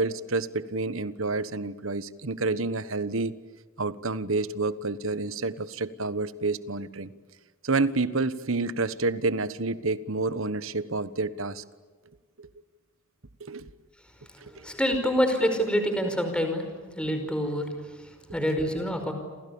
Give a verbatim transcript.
builds trust between employers and employees, encouraging a healthy outcome based work culture instead of strict hours based monitoring. So, when people feel trusted, they naturally take more ownership of their task. Still, too much flexibility can sometimes lead to reduce, you know, accountability.